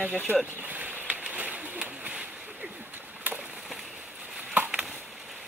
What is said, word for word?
as you should.